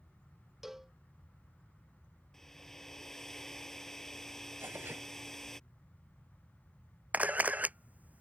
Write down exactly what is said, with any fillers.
(no speech)